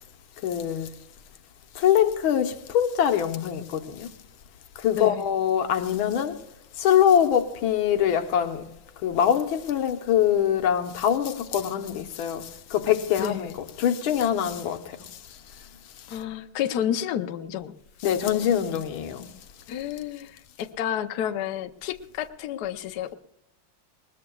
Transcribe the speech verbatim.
그 플랭크 십 분짜리 영상이 있거든요. 그거 네. 아니면은 슬로우 버피를 약간 그 마운틴 플랭크랑 다운도 섞어서 하는 게 있어요. 그거 백 개 네. 하는 거. 둘 중에 하나 하는 것 같아요. 아, 그게 전신 운동이죠? 네, 전신 운동이에요. 약간 그러면 팁 같은 거 있으세요?